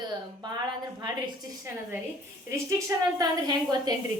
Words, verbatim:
ಭಾಳ ಅಂದ್ರೆ ಭಾಳ ರಿಸ್ಟ್ರಿಕ್ಷನ್ ಅದ ರೀ. ರಿಸ್ಟ್ರಿಕ್ಷನ್ ಅಂತ ಅಂದ್ರೆ ಹೆಂಗೆ ಗೊತ್ತೇನ್ರಿ,